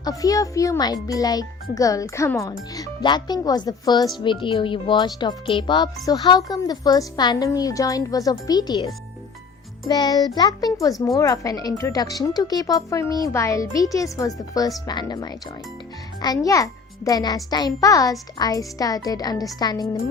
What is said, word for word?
A few of you might be like, girl, come on. Blackpink was the first video you watched of K-pop, so how come the first fandom you joined was of B T S? Well, Blackpink was more of an introduction to K-pop for me, while B T S was the first fandom I joined. And yeah, then as time passed, I started understanding the